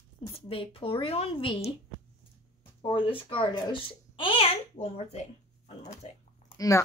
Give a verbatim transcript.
this Vaporeon V or this Gyarados. And one more thing. One more thing. No.